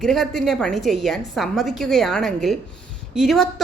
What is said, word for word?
ഗൃഹത്തിൻ്റെ പണി ചെയ്യാൻ സമ്മതിക്കുകയാണെങ്കിൽ ഇരുപത്തി